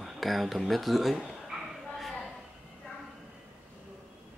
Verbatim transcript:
cao tầm mét rưỡi.